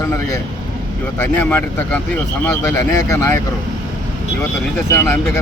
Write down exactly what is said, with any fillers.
ಶರಣರಿಗೆ ಇವತ್ತು ಅನ್ಯಾಯ ಮಾಡಿರ್ತಕ್ಕಂಥ ಇವತ್ತು ಸಮಾಜದಲ್ಲಿ ಅನೇಕ ನಾಯಕರು ಇವತ್ತು ನಿಜ ಶರಣ ಅಂಬಿಗರ